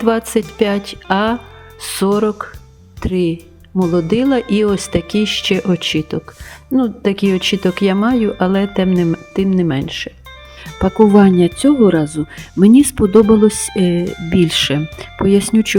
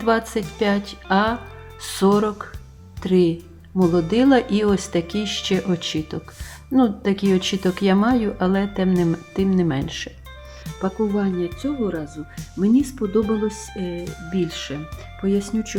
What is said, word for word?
двадцять п'ять, а сорок три молодила і ось такий ще очіток. Ну, такий очіток я маю, але тим не, тим не менше. Пакування цього разу мені сподобалось е, більше. Поясню, чому.